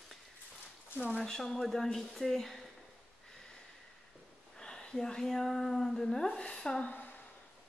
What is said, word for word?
Dans la chambre d'invité, il n'y a rien de neuf.